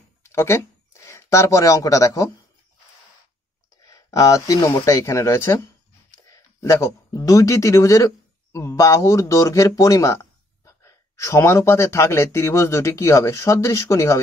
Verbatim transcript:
ওকে, তারপরে অঙ্কটা দেখো, তিন নম্বরটা এখানে রয়েছে। দেখো, দুইটি ত্রিভুজের বাহুর দৈর্ঘ্যের পরিমাপ সমানুপাতে থাকলে ত্রিভুজ দুটি কি হবে? সদৃশকোণী হবে।